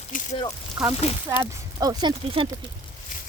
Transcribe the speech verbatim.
these little concrete slabs. Oh, centipede, centipede.